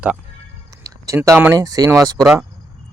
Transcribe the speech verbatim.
Chintamani Srinivaspur